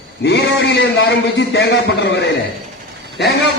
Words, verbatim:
நீரோடியிலிருந்து ஆரம்பிச்சு தேங்காய்பட்டணம் வரையில தேங்காய்